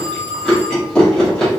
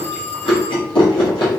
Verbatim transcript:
(no speech)